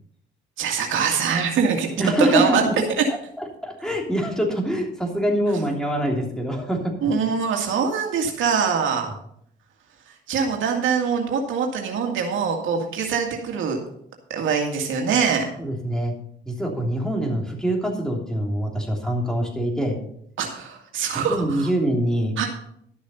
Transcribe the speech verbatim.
笹川さん、ちょっと頑張って。いや、ちょっと、さすがにもう間に合わないですけど。うーん、そうなんですか。じゃあもうだんだんもうもっともっと日本でもこう普及されてくるはいいんですよね。そうですね。実はこう日本での普及活動っていうのも私は参加をしていて、そう。にせんにじゅうねんに、は